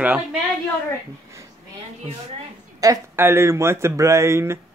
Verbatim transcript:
Like man deodorant. Man deodorant. If Ellen wants a brain.